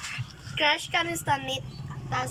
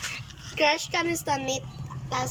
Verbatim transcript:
crush ka ng damit.